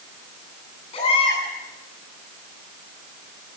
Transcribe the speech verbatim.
(no speech)